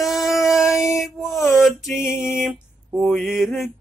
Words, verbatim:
போற்றி உயிருக்கு